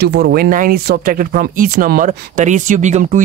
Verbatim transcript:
to four. When nine is subtracted from each number, the ratio become two